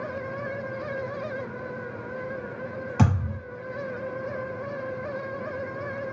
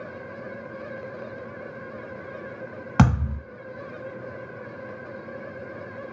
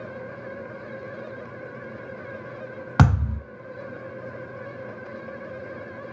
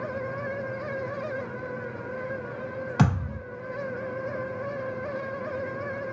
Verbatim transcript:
(no speech)